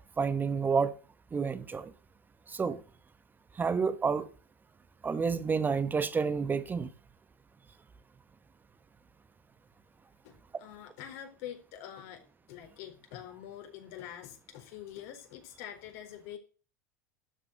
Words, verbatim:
finding what you enjoy. So, have you al- always been uh, interested in baking? Uh, I have picked uh, like it uh, more in the last few years. It started as a very